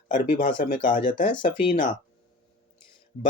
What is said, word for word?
अरबी भाषा में कहा जाता है सफ़ीना।